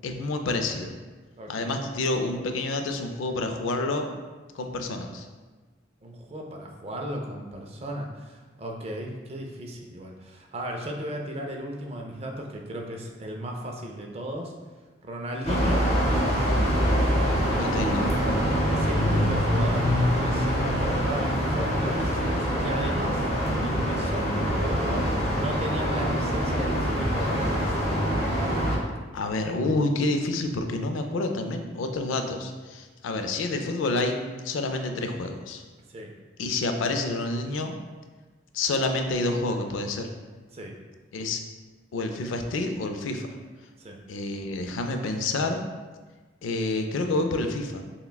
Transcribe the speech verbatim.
es muy parecido. Okay. Además te tiro un pequeño dato, es un juego para jugarlo con personas. Un juego para jugarlo con personas. Ok, qué difícil igual. A ver, yo te voy a tirar el último de mis datos, que creo que es el más fácil de todos. Ronaldinho. A ver, uy, qué difícil porque no me acuerdo también otros datos. A ver, si es de fútbol hay solamente tres juegos. Sí. Y si aparece Ronaldinho, solamente hay dos juegos que puede ser. Sí. Es o el FIFA Street o el FIFA. Sí. Eh, déjame pensar. Eh, creo que voy por el FIFA.